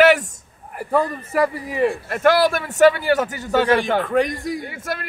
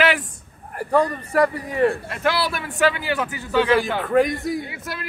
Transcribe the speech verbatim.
I told him seven years. I told him in seven years I'll teach you dog how to talk. Are you crazy? In seven years.